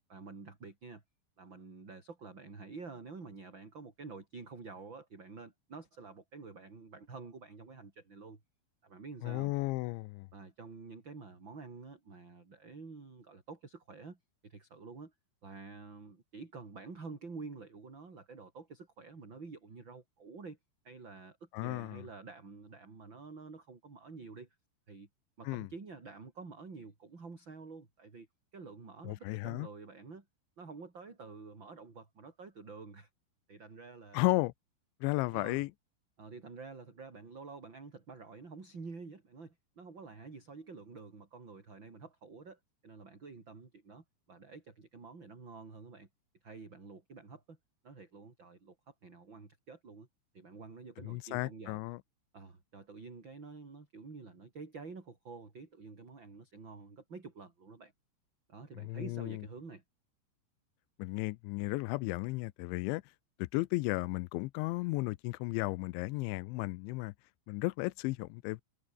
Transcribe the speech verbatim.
Và mình đặc biệt nha, là mình đề xuất là bạn hãy, ơ, nếu như mà nhà bạn có một cái nồi chiên không dầu á, thì bạn nên nó sẽ là một cái người bạn bạn thân của bạn trong cái hành trình này luôn. Tại bạn biết làm sao hông? Ồ! Và trong những cái mà món ăn á, mà để, gọi là, tốt cho sức khỏe á, thì thiệt sự luôn á, là chỉ cần bản thân cái nguyên liệu của nó là cái đồ tốt cho sức khỏe. Mình nói ví dụ như rau củ đi, hay là ức gà, hay À. là đạm đạm mà nó nó nó không có mỡ nhiều đi, thì mà thậm Ừm. chí nha, đạm có mỡ nhiều cũng hông sao luôn. Tại vì cái lượng mỡ Ủa, nó tích vậy ở trong hả? người bạn á, nó hông có tới từ mỡ động vật mà nó tới từ đường. Thì thành ra là Ồ! Ra là ờ, vậy. ờ, thì thành ra là thực ra bạn lâu lâu bạn ăn thịt ba rọi nó hổng xi nhê gì hết bạn ơi, nó hông có lạ gì so với cái lượng đường mà con người thời nay mình hấp thụ hết á. Cho nên là bạn cứ yên tâm cái chuyện đó. Và để cho những cái món này nó ngon hơn á bạn, thì thay vì bạn luộc với bạn hấp á, nói thiệt luôn á, trời, luộc hấp ngày nào cũng ăn chắc chết luôn á, thì bạn quăng nó vô cái nồi Chính chiên xác không dầu, đó. ờ, trời, tự dưng cái nó nó, kiểu như là, nó cháy cháy, nó khô khô một tí, tự dưng cái món ăn nó sẽ ngon hơn gấp mấy chục lần luôn đó bạn. Đó, thì bạn thấy sao về cái Ồ! hướng này? Mình nghe nghe rất là hấp dẫn đó nha, tại vì á, từ trước tới giờ mình cũng có mua nồi chiên không dầu mình để ở nhà của mình, nhưng mà mình rất là ít sử dụng tại